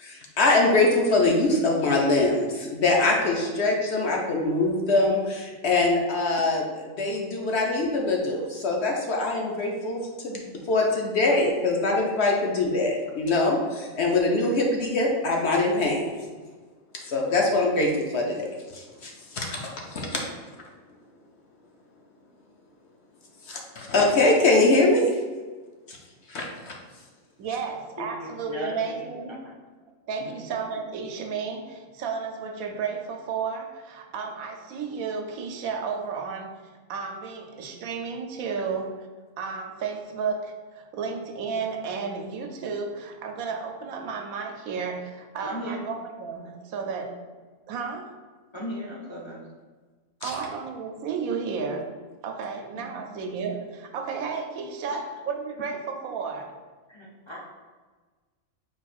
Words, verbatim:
I am grateful for the use of my limbs, that I can stretch them, I can move them, and uh, they do what I need them to do. So that's what I am grateful to, for today, because not everybody can do that, you know? And with a new hippity hip, I'm not in pain. So that's what I'm grateful for today. Okay, can you hear me? Yes, absolutely amazing. Thank you so much, Ishami, telling us what you're grateful for. Um, I see you, Keisha, over on um, being streaming to um, Facebook, LinkedIn, and YouTube. I'm going to open up my mic here, um, my volume, so that, huh? I'm here on Clubhouse. Oh, I don't even see you here. Okay, now I see you. Okay, hey, Keisha, what are you grateful for?